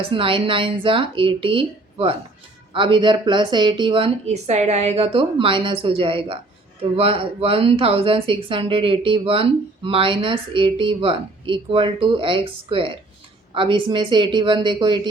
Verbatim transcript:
Plus nine nine ज़ा eighty one. अब इधर प्लस एटी वन, इस साइड आएगा तो माइनस हो जाएगा, तो one thousand six hundred eighty one minus eighty one equal to x square. अब इसमें से एटी वन देखो, एटी